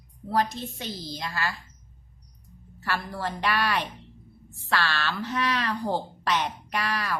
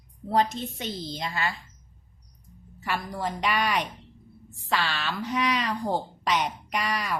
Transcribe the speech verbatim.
งวดที่สี่นะคะคำนวณได้สาม ห้า หก แปด เก้า